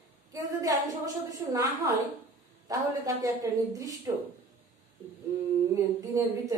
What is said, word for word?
কেউ যদি আইনসভার সদস্য না হয় তাহলে তাকে একটা নির্দিষ্ট দিনের ভিতরে